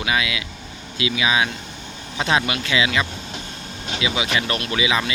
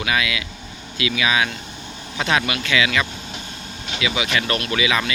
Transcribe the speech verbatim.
ในทีมงานพระธาตุเมืองแคนครับที่อำเภอแคนดงบุรีรัมย์